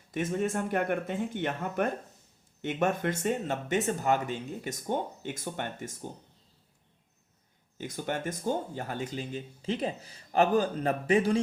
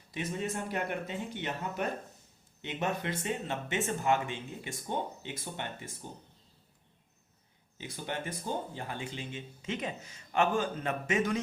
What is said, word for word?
तो इस वजह से हम क्या करते हैं कि यहाँ पर एक बार फिर से नब्बे से भाग देंगे किसको, एक सौ पैंतीस को, एक सौ पैंतीस को यहाँ लिख लेंगे। ठीक है, अब नब्बे दूनी